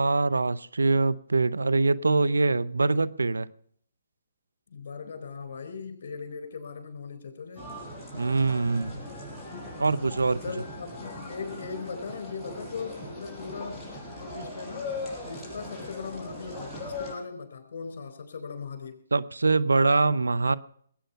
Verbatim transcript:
का राष्ट्रीय पेड़, अरे ये तो ये बरगद पेड़ है। बरगद, हाँ भाई, पेड़ वेड़ के बारे में नॉलेज है तुझे। हम्म। और कुछ और। चल अब तू एक एक बता, ये बता जो अपने पूरा विश्व का सबसे बड़ा महाद्वीप है, उसके बारे में बता, कौन सा सबसे बड़ा महाद्वीप। सबसे बड़ा महाद्वीप